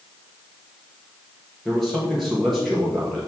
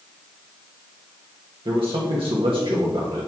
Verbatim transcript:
There was something celestial about it.